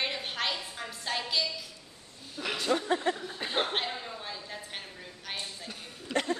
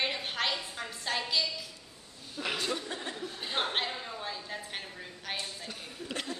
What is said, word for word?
Afraid of heights. I'm psychic. No, I don't know why. That's kind of rude. I am psychic.